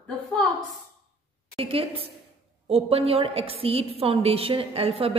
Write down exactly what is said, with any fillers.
The fox. Kids, open your Exceed Foundation Alphabet